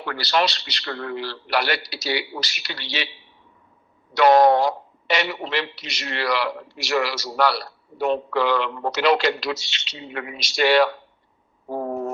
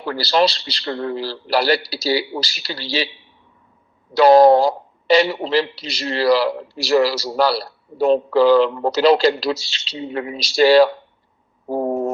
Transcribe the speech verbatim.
connaissance, puisque le, la lettre était aussi publiée dans un ou même plusieurs, plusieurs journaux. Donc, euh, mon pénal aucun doute que le ministère ou